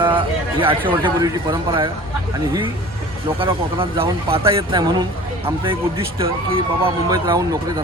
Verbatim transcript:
ही आठशे वर्षापूर्वीची परंपरा आहे आणि ही लोकांना कोकणात जाऊन पाहता येत नाही, म्हणून आमचं एक उद्दिष्ट की बाबा मुंबईत राहून नोकरी